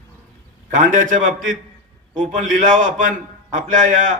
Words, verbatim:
कांद्याच्या बाबतीत ओपन लिलाव आपण आपल्या या